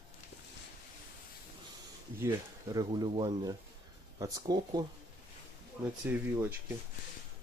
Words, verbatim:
Є регулювання відскоку на цій вілочці.